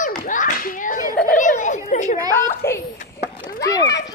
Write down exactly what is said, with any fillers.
Rock you. Ready?